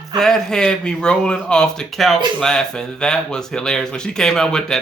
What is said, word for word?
That had me rolling off the couch laughing. That was hilarious. When she came out with that